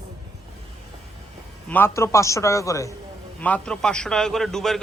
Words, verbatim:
মাত্র পাঁচশো টাকা করে, মাত্র পাঁচশো টাকা করে দুবাইয়ের